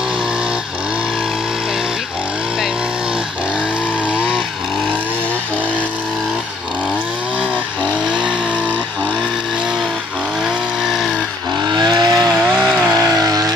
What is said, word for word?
(no speech)